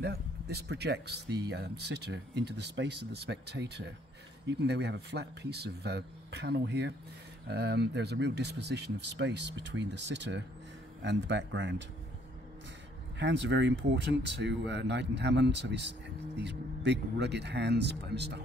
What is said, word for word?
Now, this projects the um, sitter into the space of the spectator. Even though we have a flat piece of uh, panel here, um, there's a real disposition of space between the sitter and the background. Hands are very important to uh, Knight and Hammond, so these big rugged hands by Mister